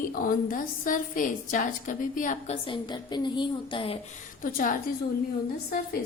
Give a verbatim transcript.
On the surface. Charge कभी भी आपका सेंटर पे नहीं होता है, तो charge is only on the surface.